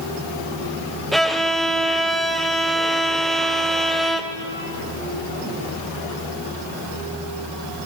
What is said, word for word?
(no speech)